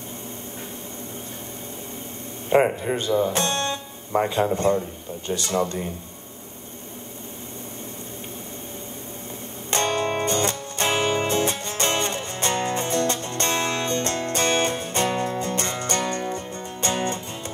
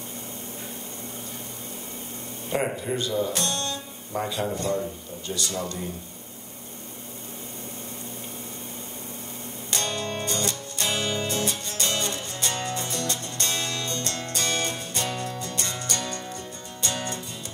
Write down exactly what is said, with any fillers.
All right, here's uh, My Kind of Party by Jason Aldean.